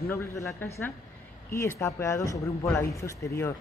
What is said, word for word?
nobles de la casa y está apeado sobre un voladizo exterior.